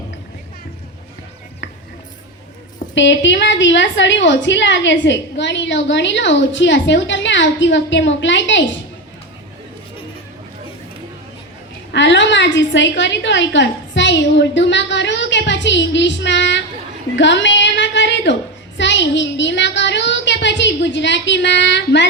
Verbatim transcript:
પેટીમાં દિવાસળી ઓછી લાગે છે. ગણી લો ગણી લો, ઓછી હશે. હું તમને આવતી વખતે મોકલાઈ દઈશ. હાલો માજી, સહી કરી દો. આઈકન સહી ઉર્દુમાં કરું કે પછી ઇંગ્લિશમાં? ગમે એમાં કરી દો. સહી હિન્દીમાં કરું કે પછી ગુજરાતીમાં?